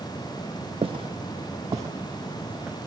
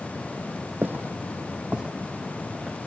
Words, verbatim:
(no speech)